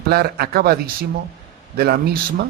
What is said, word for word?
ejemplar acabadísimo de la misma